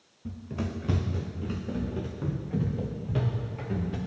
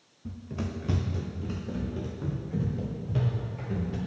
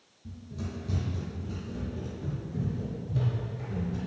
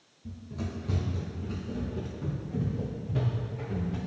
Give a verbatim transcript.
(no speech)